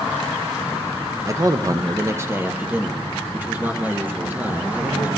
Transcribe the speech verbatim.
I called upon her the next day after dinner, which was not my usual time.